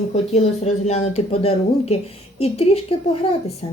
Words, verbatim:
Хотілося розглянути подарунки і трішки погратися.